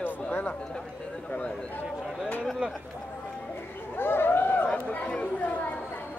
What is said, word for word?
Vela. Vela.